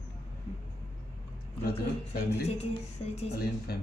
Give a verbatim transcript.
brother, family, alien family.